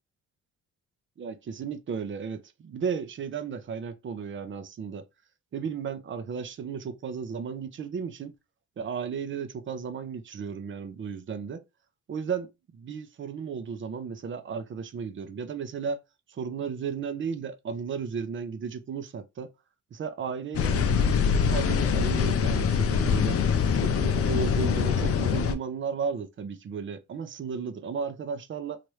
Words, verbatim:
Ya kesinlikle öyle, evet. Bir de şeyden de kaynaklı oluyor yani aslında. Ne bileyim, ben arkadaşlarımla çok fazla zaman geçirdiğim için ve aileyle de çok az zaman geçiriyorum yani bu yüzden de. O yüzden bir sorunum olduğu zaman mesela arkadaşıma gidiyorum. Ya da mesela sorunlar üzerinden değil de anılar üzerinden gidecek olursak da mesela aileyle çok fazla aramıyorum yani mesela böyle çok mutlu olduğum ya da çok uzun zamanlar vardır tabii ki böyle, ama sınırlıdır. Ama arkadaşlarla